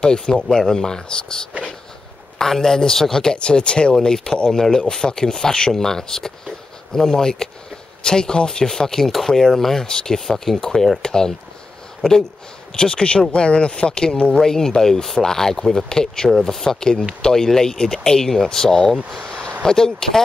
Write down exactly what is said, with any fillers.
both not wearing masks. And then it's like I get to the till and they've put on their little fucking fashion mask. And I'm like, take off your fucking queer mask, you fucking queer cunt. I don't, just because you're wearing a fucking rainbow flag with a picture of a fucking dilated anus on, I don't care.